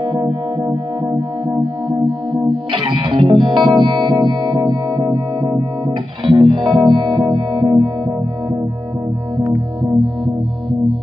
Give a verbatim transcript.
(no speech)